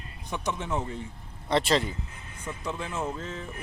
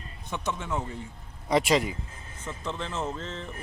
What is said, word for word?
ਸੱਤਰ ਦਿਨ ਹੋ ਗਏ ਜੀ। ਅੱਛਾ ਜੀ, ਸੱਤਰ ਦਿਨ ਹੋ ਗਏ।